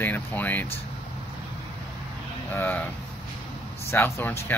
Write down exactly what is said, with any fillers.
Dana Point, uh, South Orange County.